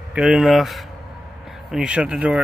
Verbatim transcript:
Good enough. When you shut the door,